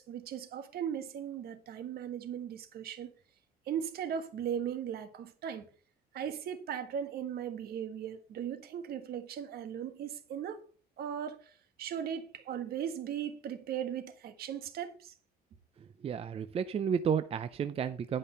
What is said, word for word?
which is often missing the time management discussion. Instead of blaming lack of time, I see pattern in my behavior. Do you think reflection alone is enough, or should it always be prepared with action steps? Yeah, reflection without action can become